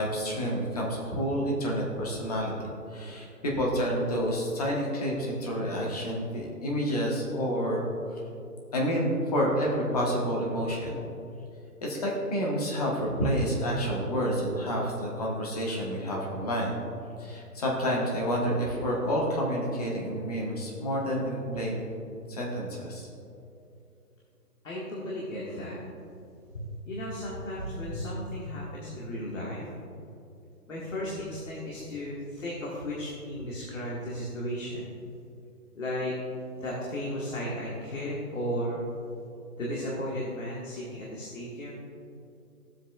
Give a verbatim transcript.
live stream becomes a whole internet personality. People turn those tiny clips into reaction vi- images or, I mean, for every possible emotion. It's like memes have replaced actual words in half the conversation we have online. Sometimes I wonder if we're all communicating in memes more than in plain sentences. I totally get that. You know, sometimes when something happens in real life, my first instinct is to think of which meme describes the situation. Like that famous side eyed kid or the disappointed man sitting at the stadium.